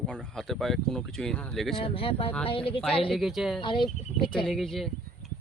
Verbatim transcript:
তোমার হাতে পায়ে কোনো কিছু লেগেছে? হ্যাঁ, পায়ে লেগেছে, পায়ে লেগেছে আর এই পেটে লেগেছে।